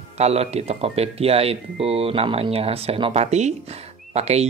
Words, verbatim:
Kalau di Tokopedia itu namanya Senopati, pakai